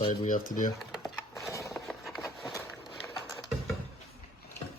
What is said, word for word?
side we have to do.